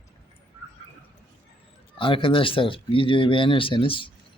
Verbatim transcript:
Arkadaşlar videoyu beğenirseniz